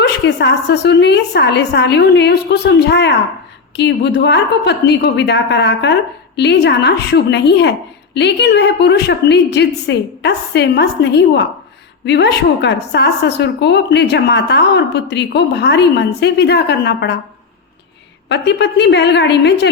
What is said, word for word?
उसके सास ससुर ने, साले सालियों ने उसको समझाया कि बुधवार को पत्नी को विदा कराकर ले जाना शुभ नहीं है, लेकिन वह पुरुष अपनी जिद से टस से मस नहीं हुआ। विवश होकर सास ससुर को अपने जमाता और पुत्री को भारी मन से विदा करना पड़ा। पति पत्नी बैलगाड़ी में चले